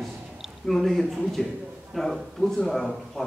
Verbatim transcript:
用那些竹简，那不是画。